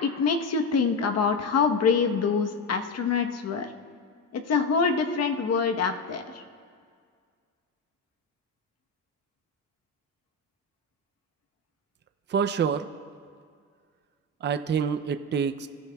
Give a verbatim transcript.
It makes you think about how brave those astronauts were. It's a whole different world up there. For sure, I think it takes